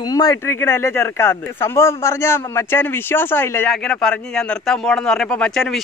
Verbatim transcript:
ചുമ്മാ ഇട്ടിരിക്കണല്ലേ ചെറുക്കാന്ന്. സംഭവം പറഞ്ഞാൽ മച്ചാന് വിശ്വാസമായില്ല. ഞാൻ അങ്ങനെ പറഞ്ഞ് ഞാൻ നിർത്താൻ പോണെന്ന് പറഞ്ഞപ്പോ മച്ചാന്